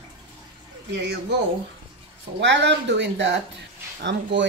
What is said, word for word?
There you go. So while I'm doing that, I'm going